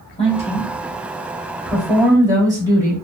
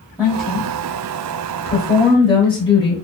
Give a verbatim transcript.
nineteen. Perform those duties